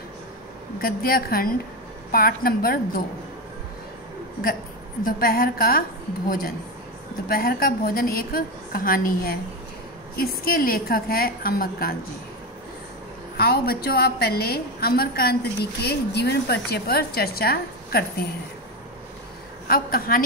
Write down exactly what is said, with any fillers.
गद्यखंड पाठ नंबर दो, दोपहर का भोजन। दोपहर का भोजन एक कहानी है। इसके लेखक है अमरकांत जी। आओ बच्चों, आप पहले अमरकांत जी के जीवन परिचय पर चर्चा करते हैं। अब कहानी